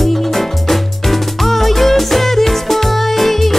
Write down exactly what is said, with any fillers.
Are you satisfied?